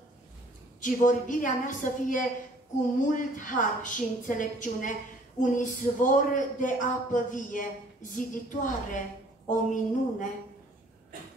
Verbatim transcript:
ci vorbirea mea să fie cu mult har și înțelepciune, un izvor de apă vie, ziditoare, o minune.